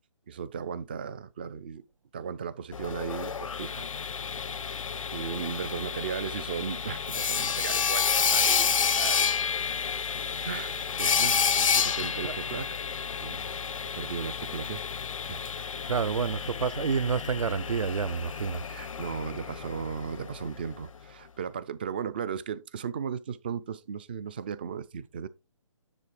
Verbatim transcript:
Eso te aguanta, claro, y te aguanta la posición ahí fija. Y de esos materiales y son, son materiales buenos ahí, tal. Sí, sí, de repente hizo flash y perdió la especulación. Claro, bueno, esto pasa y no está en garantía ya, me imagino. No, te pasó, te pasó un tiempo. Pero aparte, pero bueno, claro, es que son como de estos productos, no sé, no sabría cómo decirte. de-